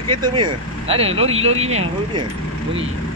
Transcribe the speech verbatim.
Kereta punya? Tak ada, lori, lori punya. Lori punya? Lori.